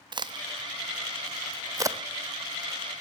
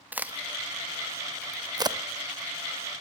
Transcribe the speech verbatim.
(no speech)